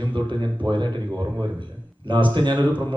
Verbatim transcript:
തൊട്ട് ഞാൻ പോയതായിട്ട് എനിക്ക് ഓർമ്മ വരുന്നില്ല. ലാസ്റ്റ് ഞാനൊരു പ്രൊമോ